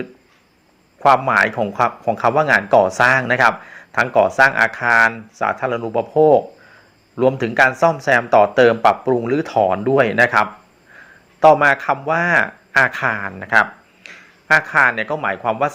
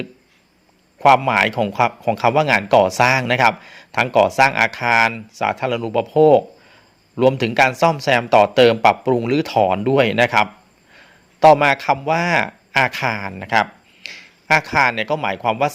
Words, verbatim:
ความหมายของของคำว่างานก่อสร้างนะครับทั้งก่อสร้างอาคารสาธารณูปโภครวมถึงการซ่อมแซมต่อเติมปรับปรุงรื้อถอนด้วยนะครับต่อมาคำว่าอาคารนะครับอาคารเนี่ยก็หมายความว่า